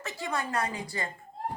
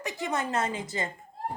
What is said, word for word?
Bakayım anneanneciğim.